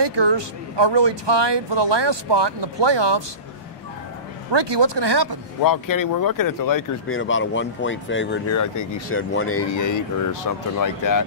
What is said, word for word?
Lakers are really tied for the last spot in the playoffs. Ricky, what's going to happen? Well, Kenny, we're looking at the Lakers being about a one-point favorite here. I think he said one eighty-eight or something like that.